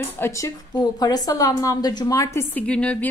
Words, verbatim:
Açık. Bu parasal anlamda cumartesi günü bir